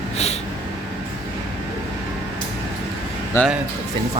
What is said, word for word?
đấy, เฟรนช์ฟราย